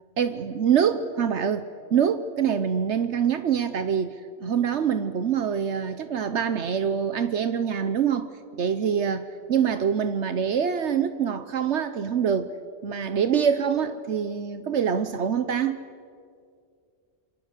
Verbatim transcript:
Ê, nước khoan bà ơi, nước cái này mình nên cân nhắc nha, tại vì hôm đó mình cũng mời ờ, chắc là ba mẹ rồi anh chị em trong nhà mình đúng không? Vậy thì ờ, nhưng mà tụi mình mà để nước ngọt không á thì không được, mà để bia không á thì có bị lộn xộn không ta?